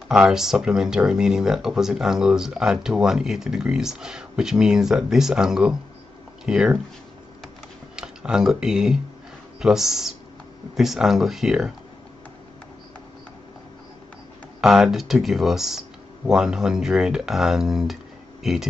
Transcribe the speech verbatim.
are supplementary, meaning that opposite angles add to one hundred eighty degrees, which means that this angle here, angle A, plus this angle here, add to give us one hundred eighty